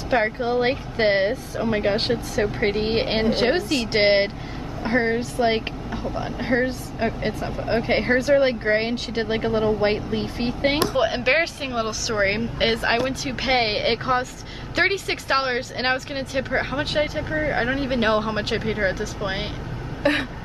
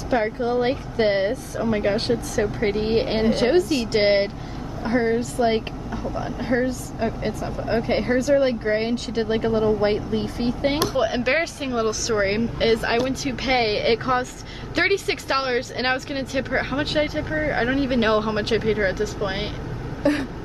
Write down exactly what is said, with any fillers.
sparkle like this. Oh my gosh, it's so pretty. And it Josie is. did hers like, hold on, hers, oh, it's not, okay, hers are like gray and she did like a little white leafy thing. Well, embarrassing little story is I went to pay, it cost thirty-six dollars and I was gonna tip her, how much did I tip her? I don't even know how much I paid her at this point.